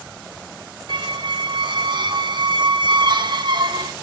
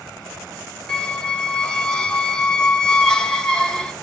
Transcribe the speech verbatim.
(no speech)